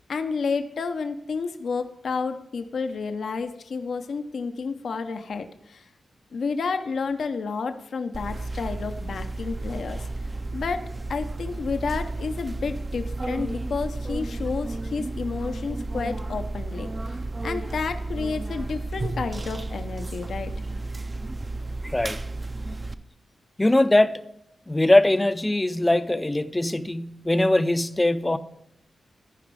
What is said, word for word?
And later, when things worked out, people realized he wasn't thinking far ahead. Virat learned a lot from that style of backing players. But I think Virat is a bit different because he shows his emotions quite openly. And that creates a different kind of energy, right? Right. You know that Virat energy is like electricity. Whenever he step on